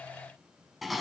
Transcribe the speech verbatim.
(no speech)